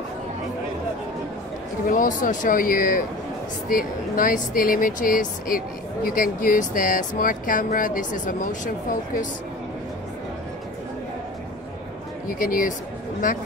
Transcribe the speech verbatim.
It will also show you sti nice still images. It, you can use the smart camera. This is a motion focus. You can use Mac